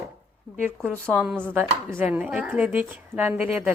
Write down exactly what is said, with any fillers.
Bir kuru soğanımızı da üzerine ekledik. Rendeleye de